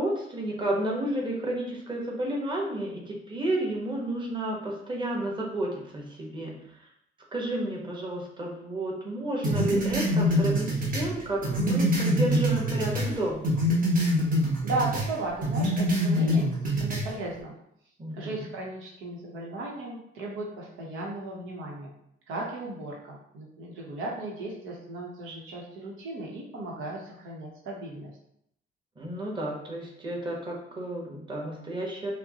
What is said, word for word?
Родственника обнаружили хроническое заболевание, и теперь ему нужно постоянно заботиться о себе. Скажи мне, пожалуйста, вот можно ли это сравнить с тем, как мы поддерживаем порядок дома? Да, ты права. Ты знаешь, это сравнение действительно полезно. Жизнь Мгм. с хроническими заболеваниями требует постоянного внимания, как и уборка. Например, регулярные действия становятся же частью рутины и помогают сохранять стабильность. Ну да, то есть это как, э, да, настоящая